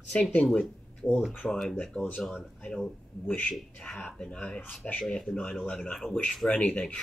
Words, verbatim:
Same thing with all the crime that goes on. I don't wish it to happen. I, especially after nine eleven, I don't wish for anything.